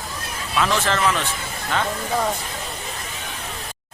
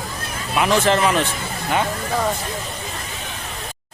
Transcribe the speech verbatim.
মানুষ আর মানুষ, হ্যাঁ